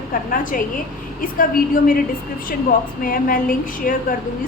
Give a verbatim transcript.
करना चाहिए। इसका वीडियो मेरे डिस्क्रिप्शन बॉक्स में है, मैं लिंक शेयर कर दूँगी